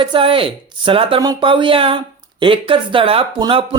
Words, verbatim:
आहे. चला तर मग पाहूया. एकच धडा पुन्हा पुन्हा